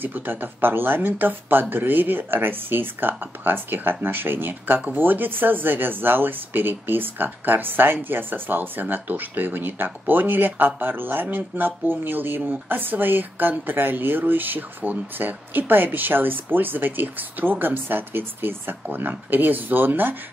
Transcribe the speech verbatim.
депутатов парламента в подрыве российско-абхазских отношений. Как водится, завязалась переписка. Корсантия сослался на то, что его не так поняли, а парламент напомнил ему о своих контролирующих функциях и пообещал использовать их в строгом соответствии с законом. Резонно,